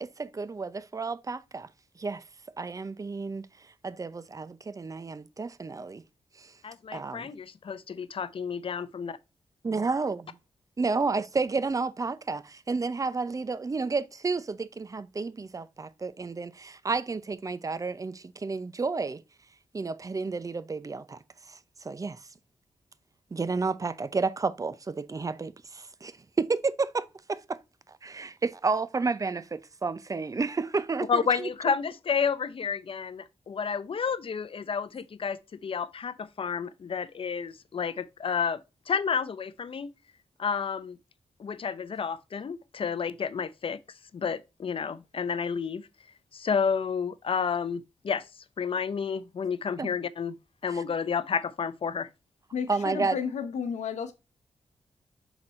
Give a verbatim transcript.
it's a good weather for alpaca. Yes, I am being a devil's advocate, and I am definitely. As my um, friend, you're supposed to be talking me down from that. No, no, I say get an alpaca and then have a little, you know, get two so they can have babies alpaca, and then I can take my daughter and she can enjoy, you know, petting the little baby alpacas. So yes, get an alpaca, get a couple so they can have babies. It's all for my benefit, so I'm saying. Well, when you come to stay over here again, what I will do is I will take you guys to the alpaca farm that is like a, uh, ten miles away from me, um, which I visit often to like get my fix, but you know, and then I leave. So um, yes, remind me when you come here again, and we'll go to the alpaca farm for her. Make oh sure my God. to bring her buñuelos